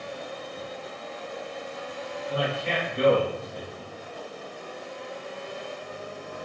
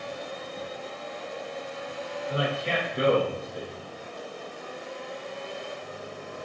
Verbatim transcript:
Then I can't go.